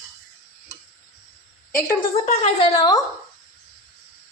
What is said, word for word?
एकदम तसं टाकायचं आहे ना हो.